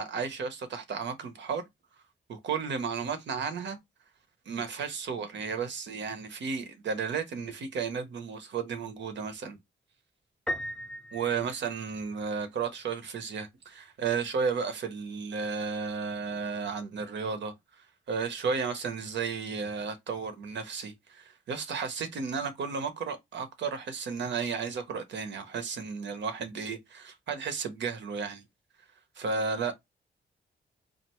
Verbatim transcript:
عايشة يا اسطى تحت أعماق البحار، وكل معلوماتنا عنها ما فيهاش صور، هي بس يعني في دلالات إن في كائنات بالمواصفات دي موجودة مثلا. ومثلا آه، قرأت شوية في الفيزياء، آه، شوية بقى في ال- آه، عن الرياضة، آه، شوية مثلا ازاي آه، أتطور من نفسي. يا اسطى حسيت إن أنا كل ما أقرأ أكتر أحس إن أنا إيه عايز أقرأ تاني، أو أحس إن الواحد إيه الواحد يحس بجهله يعني. فلا.